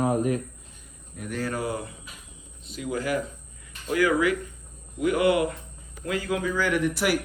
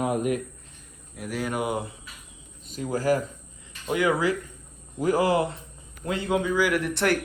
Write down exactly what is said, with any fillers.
all that, and then uh see what happens. Oh yeah, Rick, we uh when you gonna be ready to take